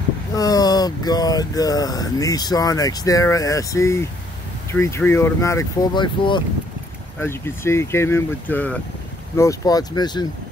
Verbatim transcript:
Oh God, uh, Nissan Xterra S E three point three automatic four by four. As you can see, it came in with uh, most parts missing.